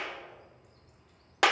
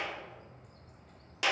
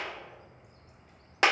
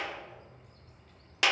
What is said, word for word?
(no speech)